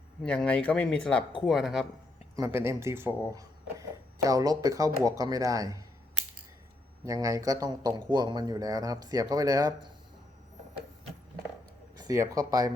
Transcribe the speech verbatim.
ยังไงก็ไม่มีสลับขั้วนะครับมันเป็น เอ็ม ซี โฟร์ จะเอาลบไปเข้าบวกก็ไม่ได้ยังไงก็ต้องตรงขั้วของมันอยู่แล้วนะครับเสียบเข้าไปเลยครับเสียบเข้าไป